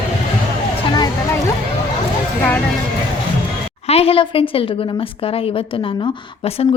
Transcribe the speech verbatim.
ಚೆನ್ನಾಗಿತ್ತಲ್ಲ ಇದು garden. Hi hello friends, ಎಲ್ರಿಗೂ ನಮಸ್ಕಾರ. ಇವತ್ತು ನಾನು ಬಸವನಗುಡಿ